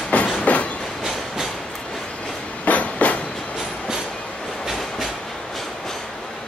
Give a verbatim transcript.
(no speech)